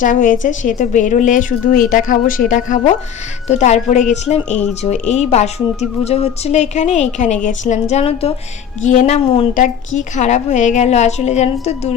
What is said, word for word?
হয়েছে, সে তো বেরোলে শুধু এটা খাবো সেটা খাবো। তো তারপরে গেছিলাম এই যে এই বাসন্তী পুজো হচ্ছিলো এখানে, এইখানে গেছিলাম জানো তো, গিয়ে না মনটা কি খারাপ হয়ে গেল আসলে জানো তো।